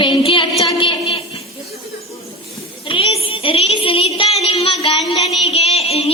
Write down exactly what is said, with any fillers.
ಬೆಂಕಿ ಹಚ್ಚೋಕೆ ರೀ ಸುನೀತಾ ನಿಮ್ಮ ಗಂಡನಿಗೆ